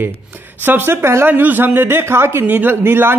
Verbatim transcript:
सबसे पहला न्यूज हमने देखा कि नीलांजन